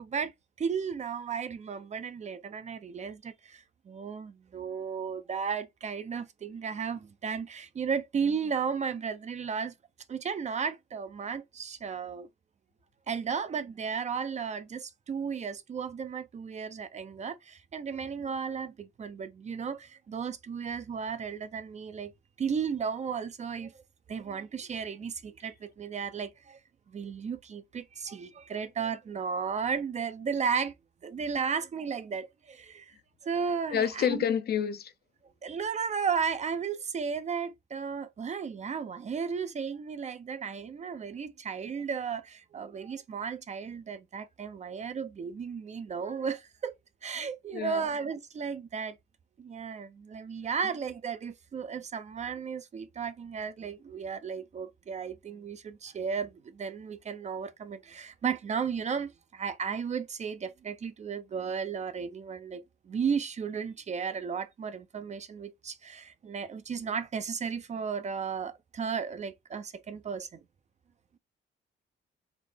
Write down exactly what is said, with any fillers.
But till now, I remembered, and later on, I realized that, oh no, that kind of thing I have done. You know, till now, my brother in laws, which are not uh, much. Uh, elder, but they are all uh, just two years. Two of them are two years younger, and remaining all are big one. But you know, those two years who are elder than me, like till now also, if they want to share any secret with me, they are like, will you keep it secret or not? They they'll act, they'll ask me like that. So You're still I'm confused. no, no, no. I, I will say that. Uh, why? Yeah. Why are you saying me like that? I am a very child, uh, a very small child at that time. Why are you blaming me now? you know, Yeah. I was like that. Yeah, like we are like that. If if someone is sweet talking us, like we are like, okay, I think we should share. Then we can overcome it. But now, you know, I I would say definitely to a girl or anyone, like we shouldn't share a lot more information which ne- which is not necessary for uh, third, like a second person.